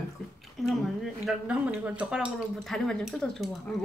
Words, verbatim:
잠깐만, 나 한 번 이거 젓가락으로 뭐 다리만 좀 뜯어줘봐.